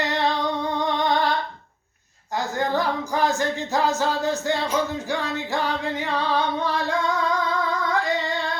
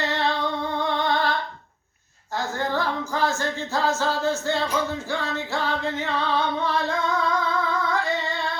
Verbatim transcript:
أسرم قاسك تاسا دستي خذ كاني كابن يا مولاي